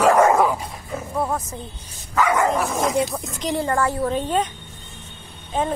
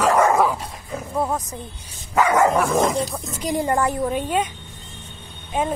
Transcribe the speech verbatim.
बहुत सही। ये देखो इसके लिए लड़ाई हो रही है।